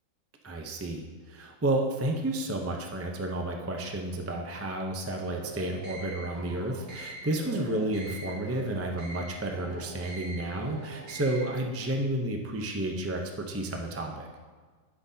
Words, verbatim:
I see. Well, thank you so much for answering all my questions about how satellites stay in orbit around the Earth. This was really informative, and I have a much better understanding now. So I genuinely appreciate your expertise on the topic.